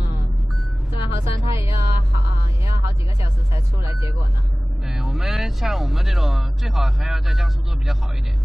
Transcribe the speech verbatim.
嗯，在河山它也要好啊，也要好几个小时才出来结果呢。对我们像我们这种最好还要在江苏做比较好一点。